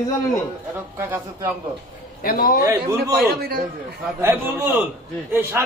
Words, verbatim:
জানেন নি এরকম কাছে তো আমদো এনো এই বুলবুল এই বুলবুল এই